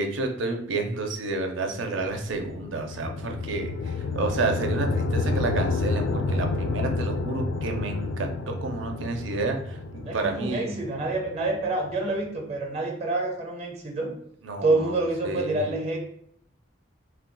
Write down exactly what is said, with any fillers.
De hecho, estoy viendo si de verdad saldrá la segunda, o sea, porque, o sea, sería una tristeza que la cancelen, porque la primera, te lo juro, que me encantó como no tienes idea. Es que Para fue un mí, éxito, nadie, nadie esperaba, yo no lo he visto, pero nadie esperaba que fuera un éxito. Todo el no, mundo lo no que hizo fue sé. tirarle hate.